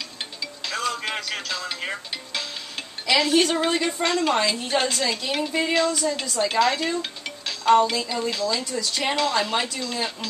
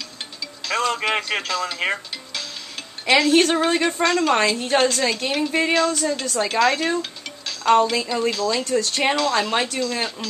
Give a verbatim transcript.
Hello guys, yeah, Chillin here. And he's a really good friend of mine. He does uh, gaming videos and just like I do. I'll, link, I'll leave a link to his channel. I might do him